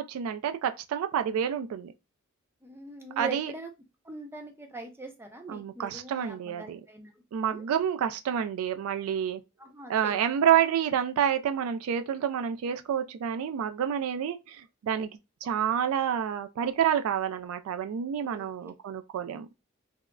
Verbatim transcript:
వచ్చిందంటే అది ఖచ్చితంగా పది వేలు ఉంటుంది. హ్మ్. అది మీరెప్పుడైనా కుట్టుకుండానికి ట్రై చేసారా? మీకు అమ్మో! మీరు మీ కష్టమండి అది. అమ్మగారి పైన? హ్మ్. మగ్గం కష్టమండి. మళ్ళీ ఆహా! ఆహ్, చేతితో. ఎంబ్రాయిడరీ ఇదంతా అయితే మనం చేతులతో మనం చేసుకోవచ్చు గానీ, మగ్గం అనేది దానికి చాలా పరికరాలు కావాలనమాట. అవన్నీ మనం ఓకే. కొనుక్కోలేము.